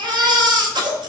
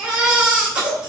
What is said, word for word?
(no speech)